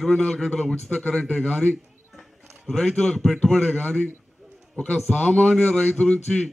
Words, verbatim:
ఇరవై నాలుగు గంటల ఉచిత కరెంటే కానీ రైతులకు పెట్టుబడే కానీ ఒక సామాన్య రైతు నుంచి